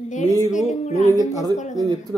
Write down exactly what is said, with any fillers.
మీరు నేను చెప్తున్నా